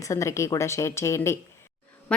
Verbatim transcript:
అందరికీ కూడా షేర్ చేయండి.